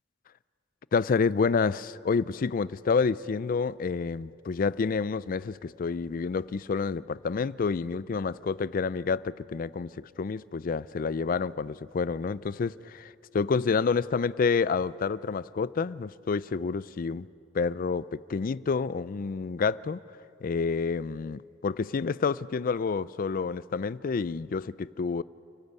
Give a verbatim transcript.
¿Qué tal, Zaret? Buenas. Oye, pues sí, como te estaba diciendo, eh, pues ya tiene unos meses que estoy viviendo aquí solo en el departamento y mi última mascota, que era mi gata que tenía con mis ex roomies, pues ya se la llevaron cuando se fueron, ¿no? Entonces, estoy considerando honestamente adoptar otra mascota. No estoy seguro si un perro pequeñito o un gato, em, porque sí me he estado sintiendo algo solo, honestamente, y yo sé que tú